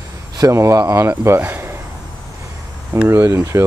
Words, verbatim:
film a lot on it, but I really didn't feel